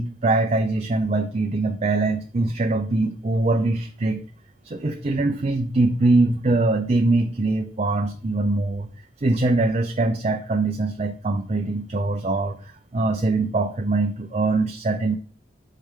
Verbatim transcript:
prioritization while creating a balance instead of being overly strict. So if children feel deprived, uh, they may crave wants even more. So instead, adults can set conditions like completing chores or uh, saving pocket money to earn certain